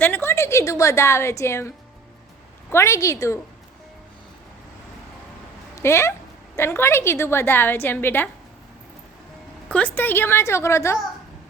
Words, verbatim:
તને કોણે કીધું બધા આવે છે એમ? કોણે કીધું? હે તને કોણે કીધું બધા આવે છે એમ બેટા? ખુશ થઈ ગયો મારો છોકરો તો?